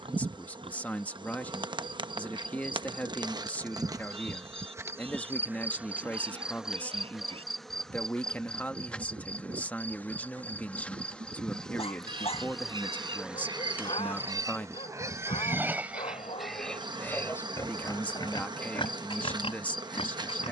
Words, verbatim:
principles of the science of writing, as it appears to have been pursued in Chaldea, and as we can actually trace its progress in Egypt, that we can hardly hesitate to assign the original invention to a period before the Hamitic race would now be divided. It becomes an archaic Phoenician list